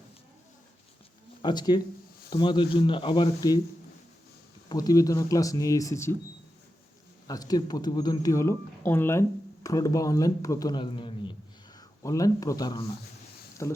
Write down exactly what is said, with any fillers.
আজকে তোমাদের জন্য আবার একটি প্রতিবেদন ক্লাস নিয়ে এসেছি। আজকের প্রতিবেদনটি হলো অনলাইন ফ্রড বা অনলাইন প্রতারণা নিয়ে অনলাইন প্রতারণা। তাহলে